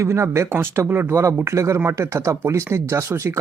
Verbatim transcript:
બીના બે કોન્સ્ટેબલો દ્વારા બુટલેગર માટે થતા પોલીસની જાસૂસી